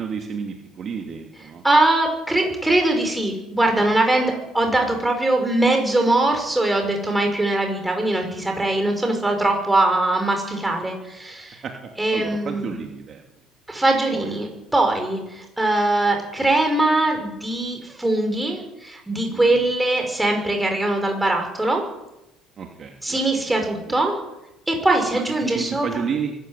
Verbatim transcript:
dei semini piccolini dentro, no? Ah, cre credo di sì. Guarda, non avendo ho dato proprio mezzo morso e ho detto: "Mai più nella vita", quindi non ti saprei non sono stata troppo a masticare. Allora, Ehm fagiolini verdi. Poi? Fagiolini, poi, uhm, crema di funghi, di quelle sempre che arrivano dal barattolo, Okay, si mischia tutto e poi si aggiunge I i sopra fagiolini?